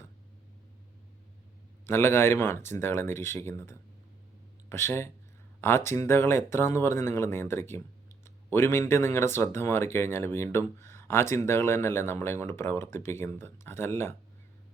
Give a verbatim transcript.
നല്ല കാര്യമാണ് ചിന്തകളെ നിരീക്ഷിക്കുന്നത്. പക്ഷേ ആ ചിന്തകളെ എത്ര എന്ന് പറഞ്ഞ് നിങ്ങൾ നിയന്ത്രിക്കും? ഒരു മിനിറ്റ് നിങ്ങളുടെ ശ്രദ്ധ മാറിക്കഴിഞ്ഞാൽ വീണ്ടും ആ ചിന്തകൾ തന്നെയല്ലേ നമ്മളെയും കൊണ്ട് പ്രവർത്തിപ്പിക്കുന്നത്? അതല്ല.